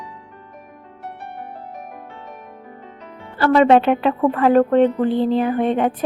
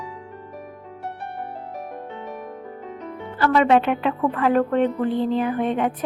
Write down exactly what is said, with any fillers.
আমার ব্যাটারটা খুব ভালো করে গুলিয়ে নেওয়া হয়ে গেছে।